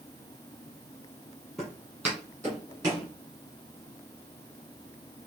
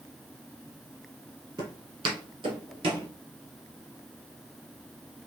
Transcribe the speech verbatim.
(no speech)